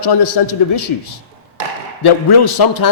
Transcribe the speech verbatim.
on the sensitive issues that will sometimes